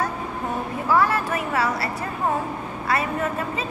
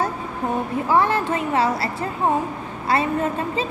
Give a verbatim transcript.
Hope you all are doing well at your home. I am your complete